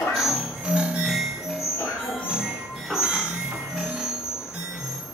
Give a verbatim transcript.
(no speech)